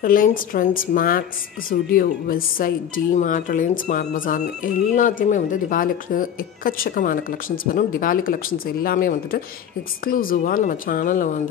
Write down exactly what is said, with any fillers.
Reliance Trends, Max, Zudio, Westside, D-Mart, Reliance Smart Bazaar எல்லாத்தையுமே வந்து திவாலிக்கு எக்கச்சக்கமான கலெக்ஷன்ஸ் வரும். திவாலி கலெக்ஷன்ஸ் எல்லாமே வந்துட்டு எக்ஸ்க்ளூசிவாக நம்ம சேனலில் வந்து